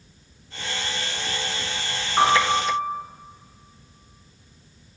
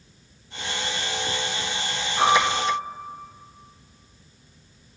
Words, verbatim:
(no speech)